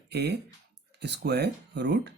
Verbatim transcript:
a square root